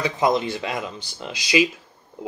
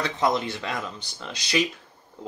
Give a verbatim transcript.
the qualities of atoms. Uh, shape,